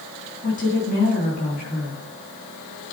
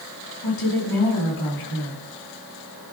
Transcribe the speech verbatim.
What did it really look like for you?